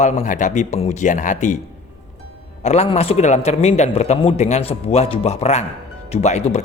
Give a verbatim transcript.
menghadapi pengujian hati. Erlang masuk ke dalam cermin dan bertemu dengan sebuah jubah perang. Jubah itu berkata,